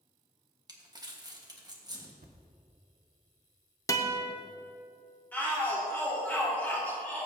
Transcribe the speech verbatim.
(no speech)